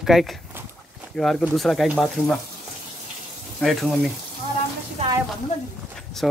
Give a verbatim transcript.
काइक यो अर्को दूसरा काइक बाथरूममा ए ठुलो मम्मी